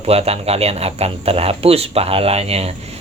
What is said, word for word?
perbuatan kalian akan terhapus pahalanya.